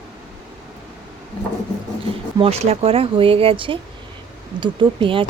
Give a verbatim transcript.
মশলা করা হয়ে গেছে। দুটো পেঁয়াজ